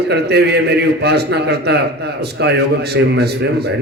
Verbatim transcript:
करते हुए मेरी उपासना करता, उसका योगक्षेम मैं स्वयं